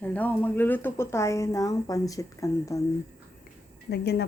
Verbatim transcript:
Hello, magluluto po tayo ng pansit canton. Lagyan na